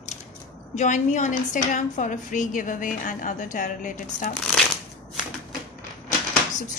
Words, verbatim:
Join me on Instagram for a free giveaway and other tarot related stuff. Subscribe.